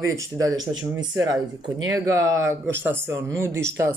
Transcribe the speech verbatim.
Vidjet ćete dalje šta ćemo mi sve raditi kod njega, šta se on nudi, šta